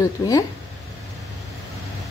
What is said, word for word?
होती है।